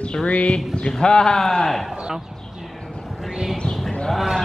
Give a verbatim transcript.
three, God. Two, three, God.